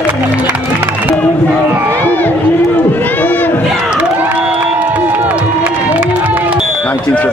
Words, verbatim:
nineteen